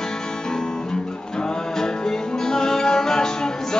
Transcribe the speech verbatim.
I've eaten my rations